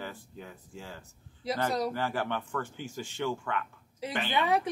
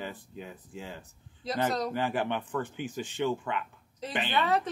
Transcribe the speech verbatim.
Yes, yes, yes. Yep, now, so now I got my first piece of show prop. Exactly. Bam.